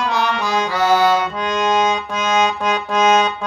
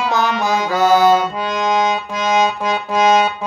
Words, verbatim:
(no speech)